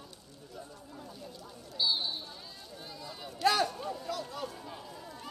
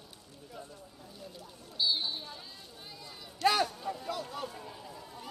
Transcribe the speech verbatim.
Yes! Go, go!